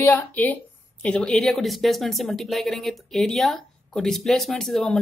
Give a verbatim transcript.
area A, जब area को displacement से मल्टीप्लाई करेंगे तो एरिया को डिस्प्लेसमेंट से जब हम